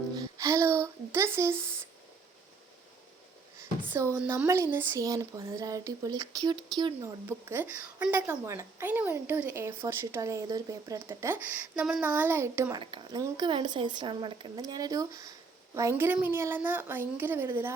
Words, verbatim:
Hello this is so നമ്മൾ ഇന്ന് ചെയ്യാൻ പോകുന്നത് ഒരു അടിപൊളി ക്യൂട്ട് ക്യൂട്ട് നോട്ട്ബുക്ക് ഉണ്ടാക്കാൻ പോകണം. അതിന് വേണ്ടിയിട്ട് ഒരു എ ഫോർ ഷീറ്റോ അല്ലെങ്കിൽ ഏതൊരു പേപ്പർ എടുത്തിട്ട് നമ്മൾ നാലായിട്ട് മടക്കണം. നിങ്ങൾക്ക് വേണ്ട സൈസിലാണ് മടക്കേണ്ടത്. ഞാനൊരു ഭയങ്കര മിനിയല്ലെന്നാൽ ഭയങ്കര വലുതില്ല,